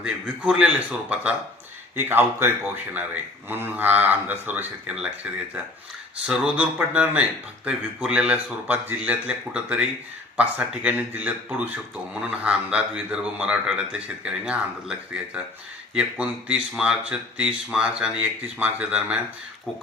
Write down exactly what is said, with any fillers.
विखुरलेल्या स्वरूपाचा एक अवकाळी पाऊस येणार आहे, म्हणून हा अंदाज सर्व शेतकऱ्यांना लक्षात घ्यायचा. सर्वदूर पडणार नाही, फक्त विखुरलेल्या स्वरूपात जिल्ह्यातल्या कुठंतरी पाच सात ठिकाणी जिल्ह्यात पडू शकतो, म्हणून हा अंदाज विदर्भ मराठवाड्यातल्या शेतकऱ्यांनी हा अंदाज लक्षात घ्यायचा. एकोणतीस मार्च, तीस मार्च आणि एकतीस मार्चच्या दरम्यान